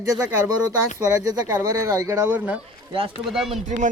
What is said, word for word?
राज्याचा कारभार होता. स्वराज्याचा कारभार आहे रायगडावर ना. राष्ट्रप्रधान मंत्रिमंडळ